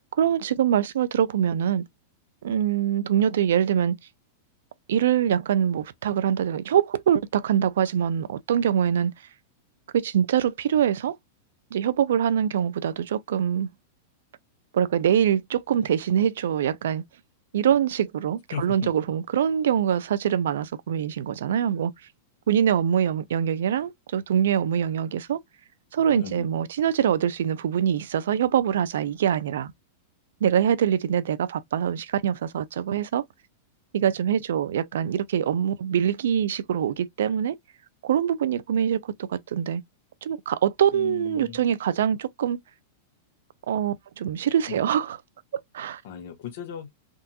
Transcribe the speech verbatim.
그러면 지금 말씀을 들어보면은 음 동료들이 예를 들면 일을 약간 뭐 부탁을 한다든가 협업을 부탁한다고 하지만 어떤 경우에는 그게 진짜로 필요해서 이제 협업을 하는 경우보다도 쪼끔 뭐랄까 "내 일 쪼끔 대신해 줘." 약간 이런 식으로 결론적으로 보면 그런 경우가 사실은 많아서 고민이신 거잖아요. 뭐 본인의 업무 영 영역이랑 저 동료의 업무 영역에서 서로 인제 뭐 시너지를 얻을 수 있는 부분이 있어서 협업을 하자 이게 아니라 "내가 해야 될 일인데 내가 바빠서 시간이 없어서 어쩌고 해서 네가 좀 해 줘." 약간 이렇게 업무 밀기 식으로 오기 때문에 고런 부분이 고민이실 것도 같은데 좀 가 어떤 음. 요청이 가장 쪼끔 어 좀 싫으세요? 네. 아니요. 구체적